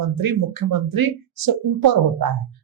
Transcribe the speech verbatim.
मंत्री मुख्यमंत्री से ऊपर होता है।